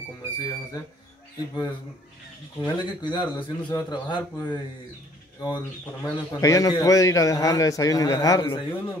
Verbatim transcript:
como decía José, y pues con él hay que cuidarlo, si uno se va a trabajar, pues, o por lo menos cuando ella no puede ir a dejarle desayuno y dejarlo. Desayuno,